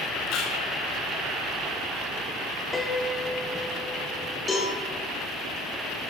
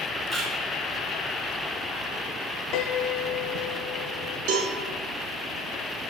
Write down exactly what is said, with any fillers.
(no speech)